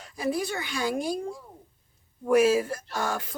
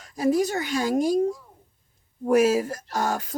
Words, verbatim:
And these are hanging with uh,